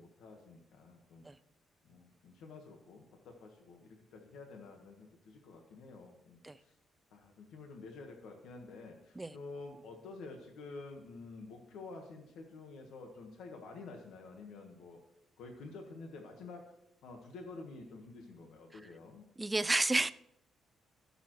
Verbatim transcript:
못하시니까 좀 네. 뭐 좀 실망스럽고 답답하시고 '이렇게까지 해야 되나.' 그런 생각도 드실 것 같긴 해요. 좀 네. 아 좀 힘을 좀 내셔야 될 것 같긴 한데 네. 좀 어떠세요? 지금 음 목표하신 체중에서 좀 차이가 많이 나시나요? 아니면 뭐 거의 근접했는데 마지막 어 두세 걸음이 좀 힘드신 건가요? 어떠세요? 이게 사실